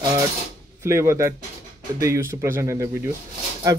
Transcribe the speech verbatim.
uh, flavor that they used to present in their videos. I've